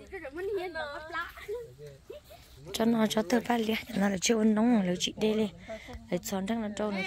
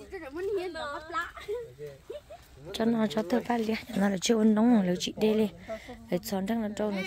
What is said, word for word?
cho nó cho tôi ba liệt nó là chiều nóng là chị đây đi để xón đang là đâu